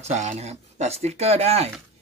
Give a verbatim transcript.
ษานะครับตัดสติ๊กเกอร์ได้